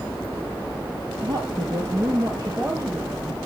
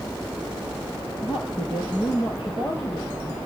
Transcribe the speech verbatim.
That we don't know much about it.